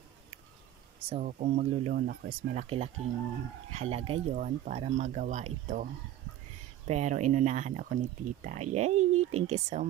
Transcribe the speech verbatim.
So kung maglo-loan ako is malaki-laking halaga yon para magawa ito. Pero inunahan ako ni tita. Yay! Thank you so much.